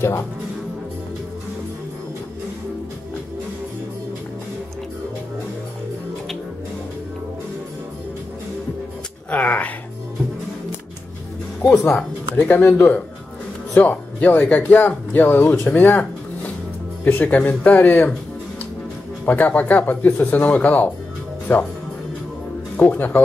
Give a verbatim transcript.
Ja. А, вкусно, рекомендую. Все, делай как я, делай лучше меня. Пиши комментарии. Пока-пока, подписывайся на мой канал. Все. Кухня холодная.